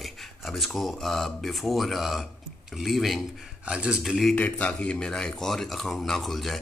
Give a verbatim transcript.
अब इसको before leaving I just delete it ताकि मेरा एक और अकाउंट ना खुल जाए।